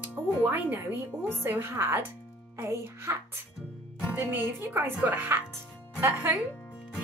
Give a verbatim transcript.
Oh, I know, he also had a hat, didn't he? Have you guys got a hat at home?